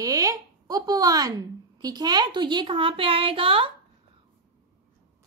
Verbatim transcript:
उपवन। ठीक है, तो ये कहाँ पे आएगा?